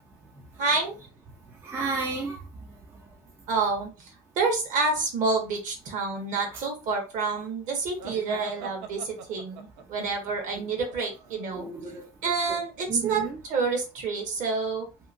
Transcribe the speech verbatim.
Hi. Hi. Oh, there's a small beach town not too far from the city that I love visiting whenever I need a break, you know. And it's not Mm-hmm. touristy, so